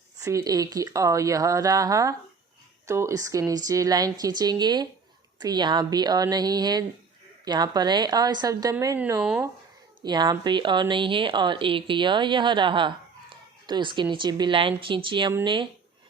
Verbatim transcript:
फिर एक अ यह रहा तो इसके नीचे लाइन खींचेंगे। फिर यहाँ भी अ नहीं है, यहाँ पर है अ शब्द में नो, यहाँ पे अ नहीं है और एक य यह रहा तो इसके नीचे भी लाइन खींची हमने।